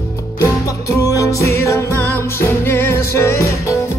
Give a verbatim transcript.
Wypatrując ile nam się niesie.